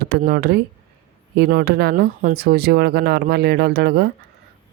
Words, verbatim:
ಬರ್ತದೆ ನೋಡಿರಿ. ಈಗ ನೋಡಿರಿ ನಾನು ಒಂದು ಸೂಜಿ ಒಳಗೆ ನಾರ್ಮಲ್ ಇಡೋಲ್ದೊಳಗೆ